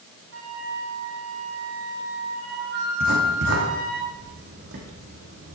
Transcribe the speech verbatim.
(no speech)